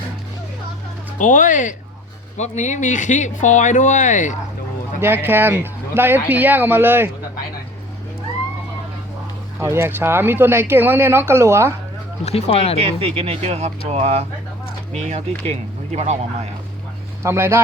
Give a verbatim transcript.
โอ้ยบล็อกนี้มีคิฟอยด้วยแยกแคนได้เอสพีแยกออกมาเลยเอาแยกช้ามีตัวไหนเก่งบ้างเนี่ยน้องกระหลัวคิฟอยเกตสี่เกนเนเจอร์ครับตัวนี้ครับที่เก่งที่มันออกมาใหม่ครับทำอะไรได้